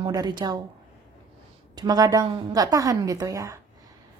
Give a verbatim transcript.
mau dari jauh. Cuma kadang nggak tahan gitu ya.